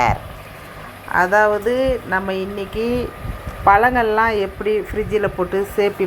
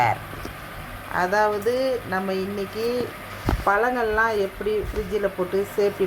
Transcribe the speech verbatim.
அதாவது நம்ம இன்றைக்கி பழங்கள்லாம் எப்படி ஃப்ரிட்ஜில் போட்டு சேஃப்டி